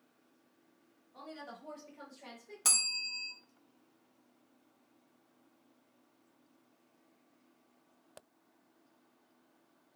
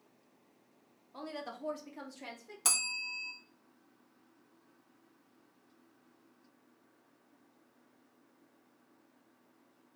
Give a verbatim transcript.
Only that the horse becomes transfixed.